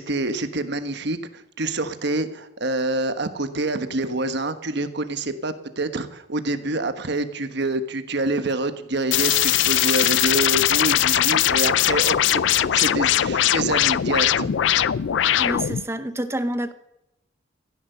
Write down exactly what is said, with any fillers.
c'était magnifique. Tu sortais euh, à côté avec les voisins, tu les connaissais pas peut-être au début, après tu, tu, tu allais vers eux, tu dirigeais est-ce que je peux jouer avec eux, et, et après hop, c'est des, des amis directs. Oui, c'est ça, totalement d'accord.